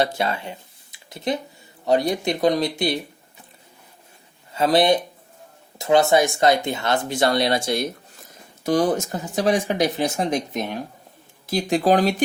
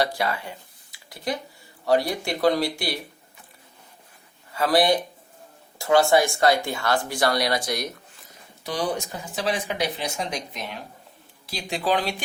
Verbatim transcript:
क्या है, ठीक है। और ये त्रिकोणमिति हमें थोड़ा सा इसका इतिहास भी जान लेना चाहिए। तो इसका सबसे पहले इसका डेफिनेशन देखते हैं कि त्रिकोणमिति